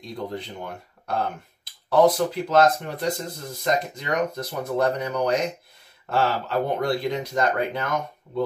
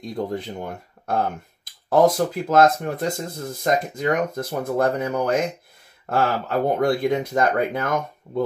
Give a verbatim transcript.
Eagle Vision one. Um, also, people ask me what this is. This is a second zero. This one's eleven M O A. Um, I won't really get into that right now. We'll